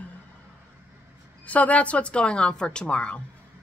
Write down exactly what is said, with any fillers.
So that's what's going on for tomorrow.